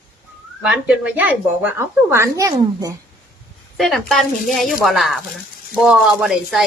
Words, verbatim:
หวานจนว่าย่ายบอกว่าเอาคือหวานแห้งแท้ใส่น้ำตาลให้แม่อยู่บ่ล่ะพุ่นน่ะบ่บ่ได้ใส่